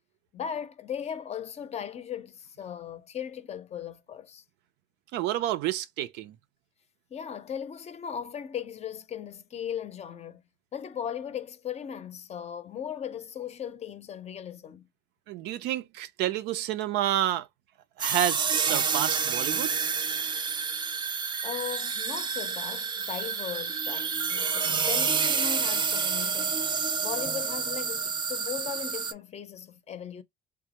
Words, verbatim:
But they have also diluted this uh, theoretical pull, of course. Yeah, what about risk taking? Yeah, Telugu cinema often takes risk in the scale and genre, while the Bollywood experiments uh, more with the social themes and realism. Do you think Telugu cinema has surpassed Bollywood? Uh, not surpassed, diverged, I would say. Telugu cinema has momentum, Bollywood has legacy, so both are in different phases of evolution.